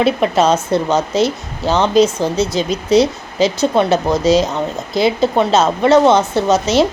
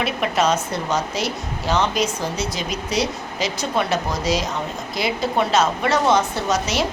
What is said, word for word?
அப்படிப்பட்ட ஆசீர்வாதத்தை யாபேஸ் வந்து ஜெபித்து பெற்றுக்கொண்ட போது அவங்க கேட்டுக்கொண்ட அவ்வளவு ஆசீர்வாதத்தையும்